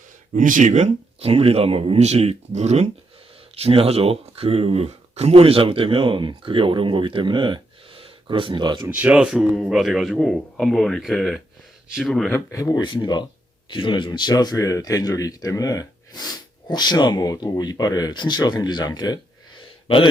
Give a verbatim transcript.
음식은 국물이나면 음식, 물은 중요하죠. 그 근본이 잘못되면 그게 어려운 거기 때문에 그렇습니다. 좀 지하수가 돼가지고 한번 이렇게 시도를 해, 해보고 있습니다. 기존에 좀 지하수에 대인 적이 있기 때문에 혹시나 뭐 또 이빨에 충치가 생기지 않게, 만약에